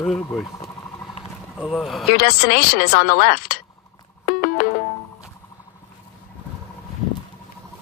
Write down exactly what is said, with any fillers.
Oh boy. Allah. Your destination is on the left.